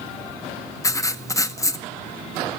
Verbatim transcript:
(no speech)